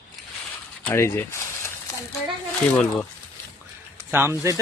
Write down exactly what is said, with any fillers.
আর এই যে কি বলবো সামসেটা